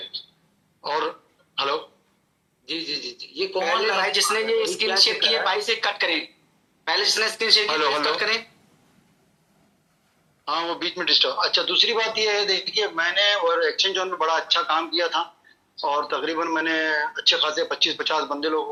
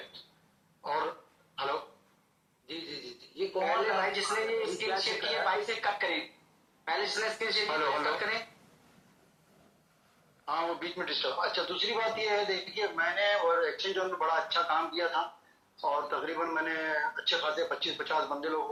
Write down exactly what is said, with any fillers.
और हेलो जी जी जी जी ये कौन है भाई जिसने ये स्क्रीन शेयर की है? भाई से कट करें, पहले जिसने स्क्रीन शेयर की है कट करें। हाँ वो बीच में डिस्टर्ब। अच्छा दूसरी बात ये है, देखिए मैंने और एक्सचेंज जोन में बड़ा अच्छा काम किया था और तकरीबन मैंने अच्छे खासे पच्चीस पचास बंदे लोग